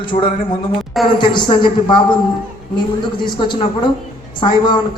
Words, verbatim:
చూడాలని ముందు ముందు తెలుస్తుందని చెప్పి బాబు మీ ముందుకు తీసుకొచ్చినప్పుడు సాయిబాబా